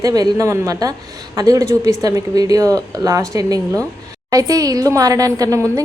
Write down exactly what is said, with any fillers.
అయితే వెళ్ళినాం అనమాట. అది కూడా చూపిస్తాను మీకు వీడియో లాస్ట్ ఎండింగ్లో. అయితే ఇల్లు మారడానికన్నా ముందు